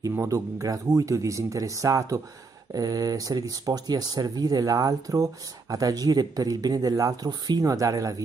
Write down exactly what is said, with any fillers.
in modo gratuito e disinteressato, eh, essere disposti a servire l'altro, ad agire per il bene dell'altro fino a dare la vita.